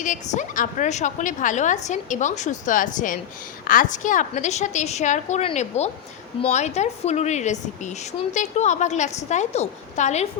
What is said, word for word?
দেখছেন আপনারা সকলে ভালো আছেন এবং সুস্থ আছেন। আজকে আপনাদের সাথে শেয়ার করে নেব ময়দার ফুলুরির রেসিপি। শুনতে একটু অবাক লাগছে তাই তো? তালের